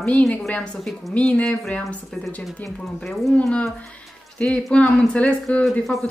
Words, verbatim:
mine, că vroiam să fii cu mine, vroiam să petrecem timpul împreună. Știi? Până am înțeles că, de fapt,